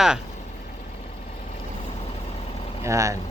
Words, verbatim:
Yan.